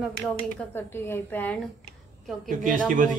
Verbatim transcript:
मैं ब्लॉगिंग का करती हूँ यहीं पे एंड, क्योंकि मेरा मूड